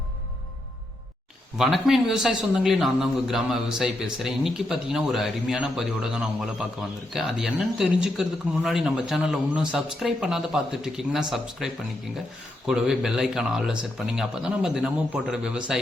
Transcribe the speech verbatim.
வணக்கம் என் விவசாய சொந்தங்களே, நான் தான் உங்கள் கிராம விவசாயி பேசுகிறேன். இன்றைக்கி பார்த்தீங்கன்னா ஒரு அருமையான பதிவோட தான் நான் உங்களை பார்க்க வந்திருக்கேன். அது என்னன்னு தெரிஞ்சுக்கிறதுக்கு முன்னாடி நம்ம சேனலில் இன்னும் சப்ஸ்கிரைப் பண்ணாத பார்த்துட்டு இருக்கீங்கன்னா சப்ஸ்கிரைப் பண்ணிக்கோங்க. கூடவே பெல் ஐக்கான ஆல்ல செட் பண்ணிங்க. அப்போ தான் நம்ம தினமும் போடுற விவசாய